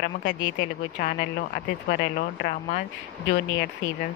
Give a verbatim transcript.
ప్రముఖ జీ తెలుగు ఛానల్లో అతి త్వరలో డ్రామా జూనియర్ సీజన్